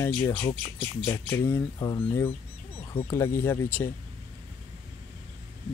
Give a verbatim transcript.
ये हुक एक बेहतरीन और न्यू हुक लगी है पीछे।